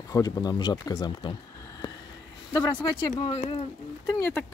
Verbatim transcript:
Chodź, bo nam żabkę zamkną. Dobra, słuchajcie, bo ty mnie tak